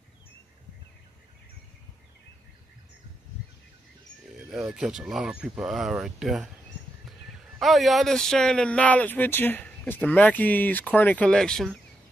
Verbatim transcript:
Yeah, that'll catch a lot of people's eye right there. Oh, y'all, just sharing the knowledge with you. It's the Mackey's Corny Collection.